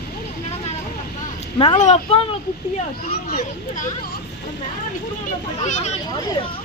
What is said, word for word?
மேல வைப்பாங்கள குட்டியா